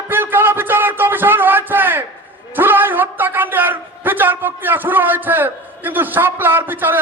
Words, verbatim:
পিলখানা বিচারের কমিশন হয়েছে, জুলাই হত্যাকাণ্ডের বিচার প্রক্রিয়া শুরু হয়েছে, কিন্তু শাপলার বিচারে